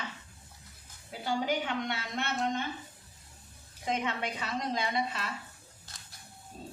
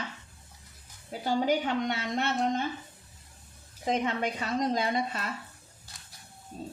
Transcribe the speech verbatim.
ใบตองไม่ได้ทำนานมากแล้วนะเคยทำไปครั้งหนึ่งแล้วนะคะ